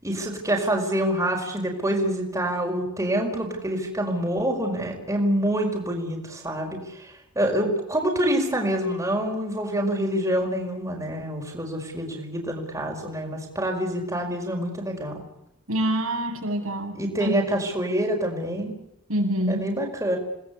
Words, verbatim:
E se tu quer fazer um rafting e depois visitar o templo, porque ele fica no morro, né? É muito bonito, sabe? Eu- eu- como turista mesmo, não envolvendo religião nenhuma, né? Ou filosofia de vida, no caso, né? Mas para visitar mesmo é muito legal. Ah, que legal. E tem a cachoeira também, é bem Uhum. bacana.